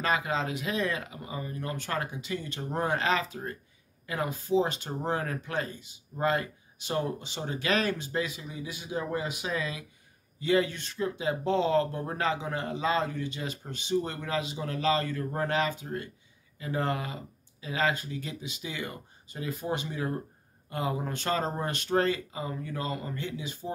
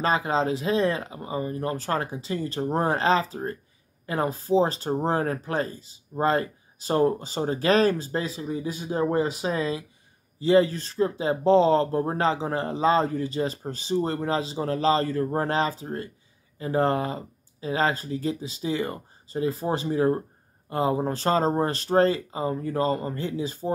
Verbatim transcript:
knock it out of his head, uh, you know, I'm trying to continue to run after it, and I'm forced to run in place, right? So, so the game is basically, this is their way of saying, yeah, you script that ball, but we're not going to allow you to just pursue it. We're not just going to allow you to run after it and uh, and actually get the steal. So they force me to, uh, when I'm trying to run straight, um, you know, I'm hitting this four.